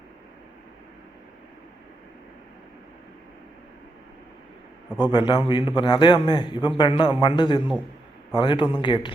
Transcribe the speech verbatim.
അപ്പോൾ ബലരാമൻ വീണ്ടും പറഞ്ഞു, അതേ അമ്മേ, ഇവൻ പെണ്ണ് മണ്ണ് തിന്നു, പറഞ്ഞിട്ടൊന്നും കേട്ടില്ല.